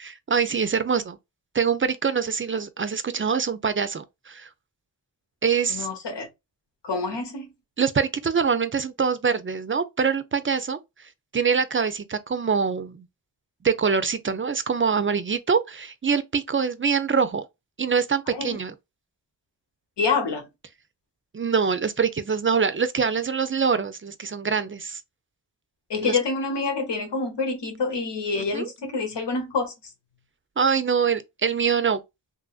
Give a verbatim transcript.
Ay, sí, es hermoso. Tengo un perico, no sé si los has escuchado, es un payaso. Es, No sé, ¿cómo es ese? los periquitos normalmente son todos verdes, ¿no? Pero el payaso tiene la cabecita como de colorcito, ¿no? Es como amarillito y el pico es bien rojo y no es tan Oh, pequeño. y habla. No, los periquitos no hablan. Los que hablan son los loros, los que son grandes. Es que Los... yo tengo una amiga que tiene como un periquito y ella Ujú. dice que dice algunas cosas. Ay, no, el, el mío no.